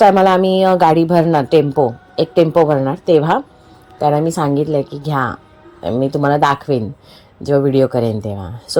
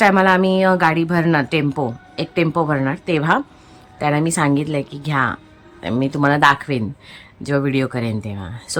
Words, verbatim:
टायमाला आम्ही गाडी भरणार, टेम्पो एक टेम्पो भरणार, तेव्हा त्यांना मी सांगितलं की घ्या, मी तुम्हाला दाखवेन जेव्हा व्हिडिओ करेन तेव्हा. सो